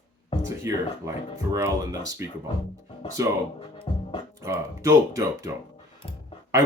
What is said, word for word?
to hear like Pharrell and them speak about. So uh, dope, dope, dope.